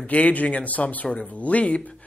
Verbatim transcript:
engaging in some sort of leap